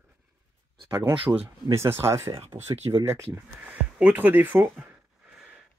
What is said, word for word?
C'est pas grand chose, mais ça sera à faire pour ceux qui veulent la clim. Autre défaut,